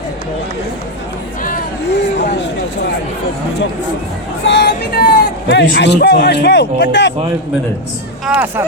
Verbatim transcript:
Additional time of five minutes.